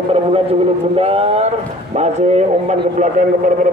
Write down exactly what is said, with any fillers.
Nomor bulan sebelum bundar masih umpan ke belakang nomor